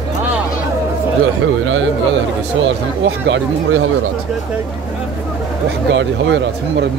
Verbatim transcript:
dooxooyna magaalada Hargeysa wax gaari mumray habeeraad wax gaari habeeraad